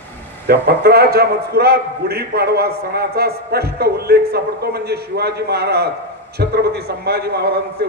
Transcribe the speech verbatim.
त्या पत्राच्या मजकुरात गुढीपाडवा सणाचा स्पष्ट उल्लेख सापडतो. म्हणजे शिवाजी महाराज छत्रपती संभाजी महाराजांचे